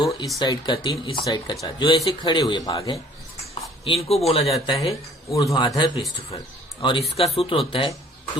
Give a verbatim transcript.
दो, इस साइड का तीन, इस साइड का चार, जो ऐसे खड़े हुए भाग हैं इनको बोला जाता है ऊर्ध्वाधर पृष्ठफल। और इसका सूत्र होता है टू